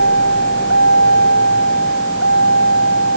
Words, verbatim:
(no speech)